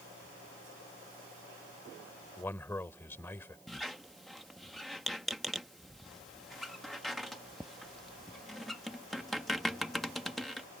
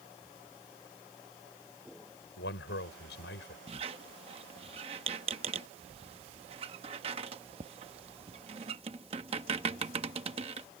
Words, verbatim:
One hurled his knife at me.